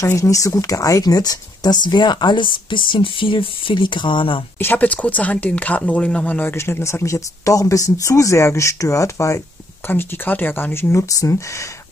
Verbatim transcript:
wahrscheinlich nicht so gut geeignet. Das wäre alles ein bisschen viel filigraner. Ich habe jetzt kurzerhand den Kartenrolling nochmal neu geschnitten. Das hat mich jetzt doch ein bisschen zu sehr gestört, weil kann ich die Karte ja gar nicht nutzen.